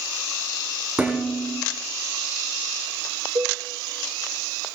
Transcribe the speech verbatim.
(no speech)